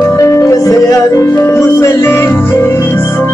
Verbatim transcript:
Que sean muy felices.